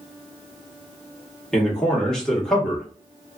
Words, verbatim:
in the corners that are covered.